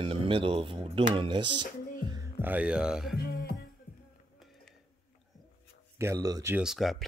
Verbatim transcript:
In the middle of doing this, I uh, got a little Jill Scott